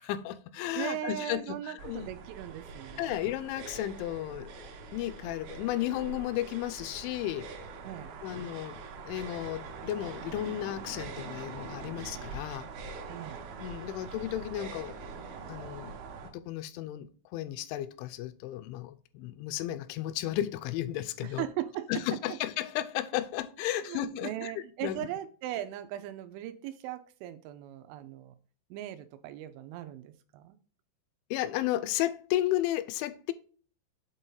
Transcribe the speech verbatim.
へえ、そんなことできるんですね。ええ、いろんなアクセントに変える。ま、日本語もできますし、ええ。あの、英語でもいろんなアクセントの英語がありますから。ええ。うん、だから時々なんか、あの、男の人の声にしたりとかすると、ま、娘が気持ち悪いとか言うんですけど。ええ、え、それってなんかそのブリティッシュアクセントのあのメールとか言えばなるんですか？いや、あのセッティングでセッティ